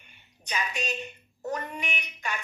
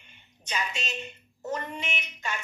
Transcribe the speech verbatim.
যাতে অন্যের কাছে